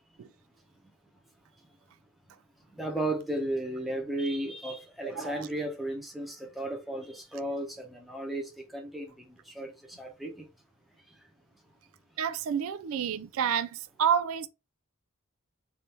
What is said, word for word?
About the Library of Alexandria, for instance, the thought of all the scrolls and the knowledge they contain being destroyed is just heartbreaking. Absolutely. That's always